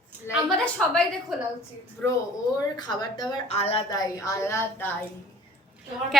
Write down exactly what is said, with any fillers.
আমাদের সবাইকে খোলা উচিত ব্রো, ওর খাবার দাবার আলাদাই আলাদাই।